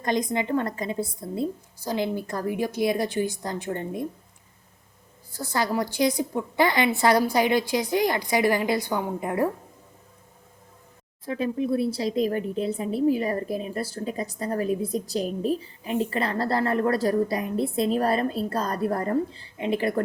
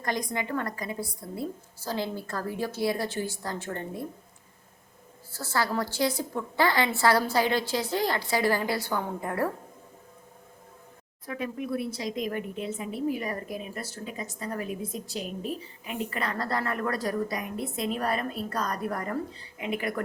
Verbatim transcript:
కలిసినట్టు మనకు కనిపిస్తుంది. సో నేను మీకు ఆ వీడియో క్లియర్గా చూపిస్తాను చూడండి. సో సగం వచ్చేసి పుట్ట అండ్ సగం సైడ్ వచ్చేసి అటు సైడ్ వెంకటేశ్వర స్వామి ఉంటాడు. సో టెంపుల్ గురించి అయితే ఇవే డీటెయిల్స్ అండి. మీలో ఎవరికైనా ఇంట్రెస్ట్ ఉంటే ఖచ్చితంగా వెళ్ళి విజిట్ చేయండి. అండ్ ఇక్కడ అన్నదానాలు కూడా జరుగుతాయండి శనివారం ఇంకా ఆదివారం. అండ్ ఇక్కడ